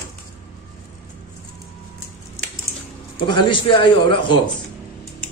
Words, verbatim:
ما بخليش فيها اي اوراق خالص.